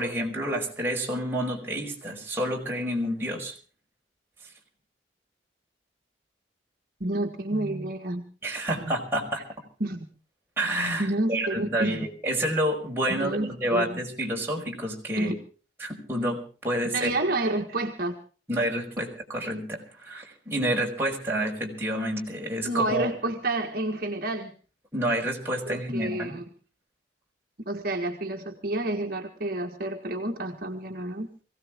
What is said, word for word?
Por ejemplo, las tres son monoteístas, solo creen en un Dios. No tengo idea. No sé. Está bien. Eso es lo bueno de los debates filosóficos, que uno puede ser... En realidad no hay respuesta. No hay respuesta correcta. Y no hay respuesta, efectivamente. Es como... No hay respuesta en general. No hay respuesta en general. O sea, la filosofía es el arte de hacer preguntas también, ¿o no?